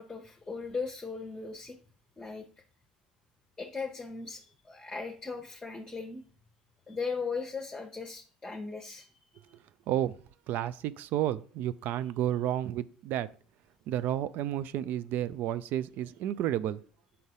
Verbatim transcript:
of older soul music like Etta James, Aretha Franklin. Their voices are just timeless. Oh, classic soul. You can't go wrong with that. The raw emotion is their voices is incredible.